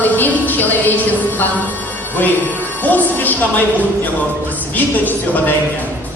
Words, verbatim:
колыбель человечества. Ви – посмішка майбутнього і світоч сьогодення.